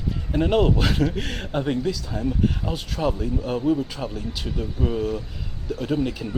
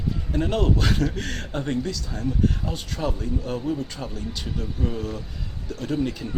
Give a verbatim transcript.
And another one, I think this time I was traveling, uh, we were traveling to the, uh, the Dominican